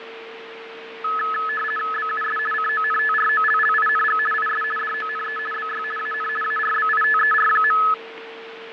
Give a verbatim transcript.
(no speech)